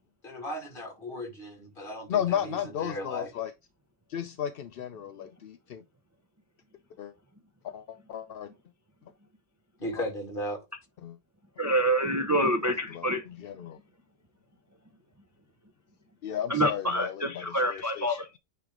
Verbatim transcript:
They're divided in their origin, but I don't. No, think not not those laws. Like, like, just like in general. Like, do you think there are? You cut in and out. Uh, you're going to the Matrix, buddy. In general. Yeah, I'm, I'm sorry. Not, just to clarify,